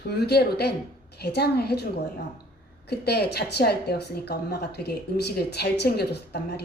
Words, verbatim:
돌개로 된 게장을 해준 거예요. 그때 자취할 때였으니까 엄마가 되게 음식을 잘 챙겨줬었단 말이에요.